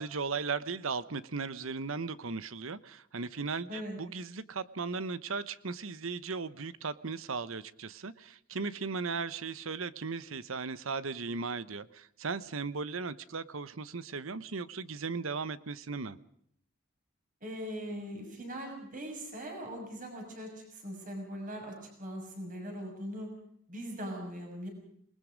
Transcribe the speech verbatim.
Sadece olaylar değil de alt metinler üzerinden de konuşuluyor. Hani, finalde bu Evet. gizli katmanların açığa çıkması izleyiciye o büyük tatmini sağlıyor açıkçası. Kimi film, hani, her şeyi söylüyor, kimisi ise, hani, sadece ima ediyor. Sen sembollerin açıklığa kavuşmasını seviyor musun yoksa gizemin devam etmesini mi? Eee, finaldeyse o gizem açığa çıksın, semboller açıklansın, neler olduğunu biz de anlayalım.